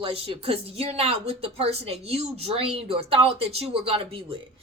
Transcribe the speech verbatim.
relationship because you're not with the person that you dreamed or thought that you were going to be with.